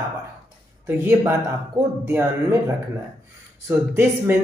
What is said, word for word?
बराबर होता है। तो ये बात आपको ध्यान में रखना है। So this means